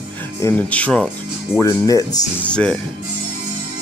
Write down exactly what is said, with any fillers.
in the trunk where the nets is at.